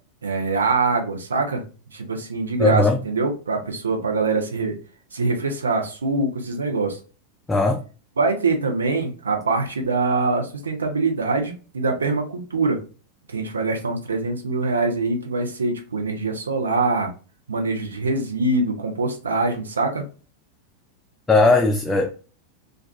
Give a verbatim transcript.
é, água, saca? Tipo assim, de graça, Aham, entendeu? Pra pessoa, pra galera se, re- se refrescar, suco, esses negócios. aham, Vai ter também a parte da sustentabilidade e da permacultura, que a gente vai gastar uns trezentos mil reais aí, que vai ser tipo energia solar, manejo de resíduo, compostagem, saca? tá, isso, é.